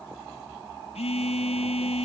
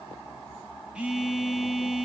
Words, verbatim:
(no speech)